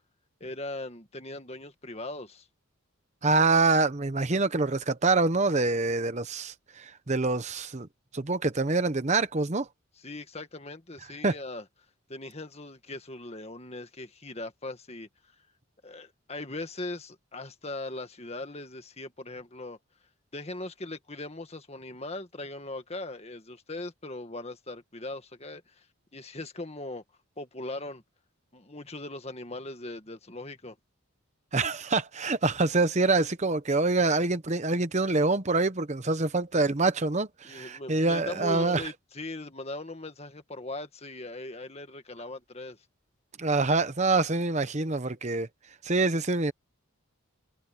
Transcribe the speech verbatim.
eran, tenían dueños privados. Ah, me imagino que los rescataron, ¿no? De, de los, de los, supongo que también eran de narcos, ¿no? Sí, exactamente, sí. ah, tenían sus, que sus leones, que jirafas y eh, hay veces hasta la ciudad les decía, por ejemplo, déjenos que le cuidemos a su animal, tráiganlo acá, es de ustedes, pero van a estar cuidados acá. Y así es como popularon muchos de los animales de- del zoológico. O sea, si era así como que, oiga, alguien, tri- alguien tiene un león por ahí porque nos hace falta el macho, ¿no? Y me- Y ya, necesitamos, ah, eh, sí, mandaban un mensaje por WhatsApp y ahí, ahí le recalaban tres. ajá, no, sí me imagino, porque sí, sí, sí,